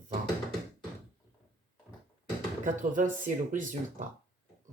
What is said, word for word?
quatre-vingts, c'est le résultat.